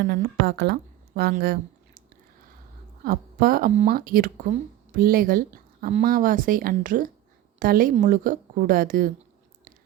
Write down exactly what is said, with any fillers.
என்னன்னு பார்க்கலாம் வாங்க. அப்பா அம்மா இருக்கும் பிள்ளைகள் அமாவாசை அன்று தலை முழுக கூடாது.